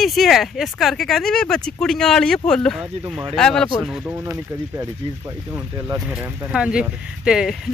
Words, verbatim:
ਸੀ ਹੈ, ਇਸ ਕਰਕੇ ਕਹਿੰਦੀ ਵੀ ਬੱਚੀ ਕੁੜੀਆਂ ਵਾਲੀ ਫੁੱਲ ਹਾਂਜੀ ਤੋਂ ਮਾੜੇ ਵਾਲਾ ਫੁੱਲ ਉਦੋਂ ਉਹਨਾਂ ਨੇ ਕਦੀ ਭੈੜੀ ਚੀਜ਼ ਪਾਈ ਤੇ ਹੁਣ ਤੇ ਅੱਲਾ ਦੀਆਂ ਰਹਿਮਤਾਂ ਨੇ। ਹਾਂਜੀ ਤੇ